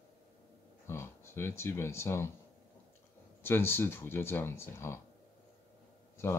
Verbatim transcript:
啊，所以基本上正视图就这样子哈。再来